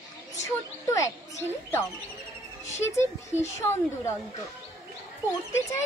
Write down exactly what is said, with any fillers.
ছোট্ট এক ছেলে টম, সে যে ভীষণ দুরন্ত, পড়তে চায়